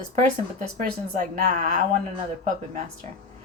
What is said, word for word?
this person, but this person's like, nah, I want another puppet master.